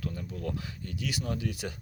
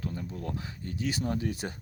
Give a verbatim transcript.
не було. І дійсно, дивіться,